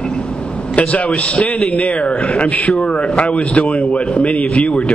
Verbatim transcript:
As I was standing there, I'm sure I was doing what many of you were doing.